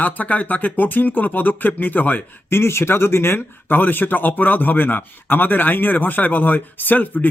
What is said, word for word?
না থাকায় তাকে কঠিন কোনো পদক্ষেপ নিতে হয়, তিনি সেটা যদি নেন তাহলে সেটা অপরাধ হবে না। আমাদের আইনের ভাষায় বলা হয় সেলফ